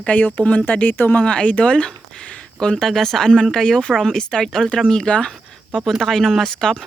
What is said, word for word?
Kayo pumunta dito mga idol. Kung taga saan man kayo, from Start Ultra Mega, papunta kayo ng Mascap.